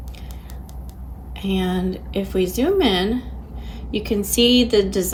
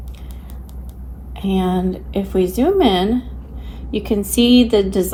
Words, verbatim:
And if we zoom in, you can see the design